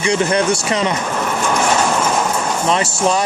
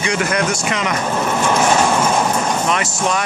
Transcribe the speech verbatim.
Good to have this kind of nice slide.